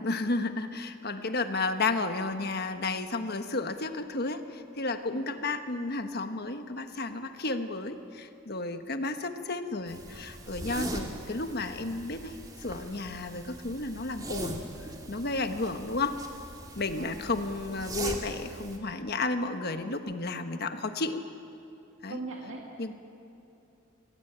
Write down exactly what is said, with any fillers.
Còn cái đợt mà đang ở nhờ nhà này xong rồi sửa xiếc các thứ ấy, thì là cũng các bác, ừm, hàng xóm mới, các bác sang các bác khiêng với, rồi các bác sắp xếp rồi rồi nhá. Rồi cái lúc mà em biết sửa nhà rồi các thứ là nó làm ồn, nó gây ảnh hưởng, đúng không? Mình mà không, ơ, vui vẻ, không hòa nhã với mọi người đến lúc mình làm người ta cũng khó chịu. Đấy, Công nhận đấy. nhưng